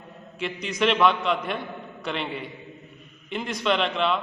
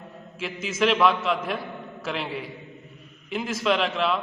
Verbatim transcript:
के तीसरे भाग का अध्ययन करेंगे। In this paragraph